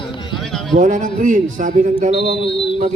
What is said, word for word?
Bola ng green, sabi ng dalawang mag